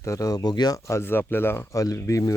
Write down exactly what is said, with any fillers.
तर बघूया आज आपल्याला अल्बी